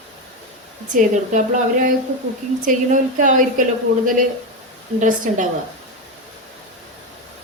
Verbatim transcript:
ചെയ്ത് കൊടുക്കുക. അപ്പോൾ അവരൊക്കെ കുക്കിംഗ് ചെയ്യണവർക്ക് ആയിരിക്കുമല്ലോ കൂടുതൽ ഇൻട്രസ്റ്റ് ഉണ്ടാവുക.